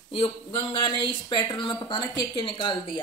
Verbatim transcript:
ये गंगा ने इस पैटर्न में पता ना के के निकाल दिया।